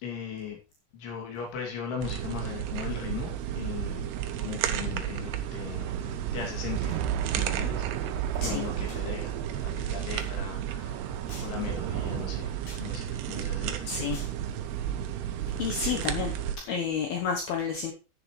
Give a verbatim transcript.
eh, yo, yo aprecio la música más allá como del ritmo, en, como que en, en lo que te, te hace sentir, ¿entiendes? No en Sí, lo que te deja, la letra o la melodía, no sé, no sé, no sé si me explico. sí. Y sí, también. Eh, es más, ponele, si